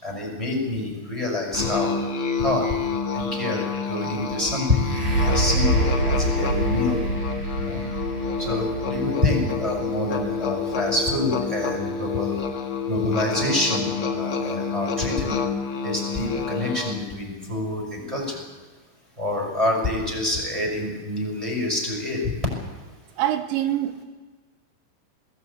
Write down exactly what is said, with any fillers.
and it made me realize how thought and care go into something as simple as getting milk. Uh, so, what do you think about modern uh, fast food and global, globalization uh, and how treating this deep connection between food and culture? Or are they just adding new layers to it? I think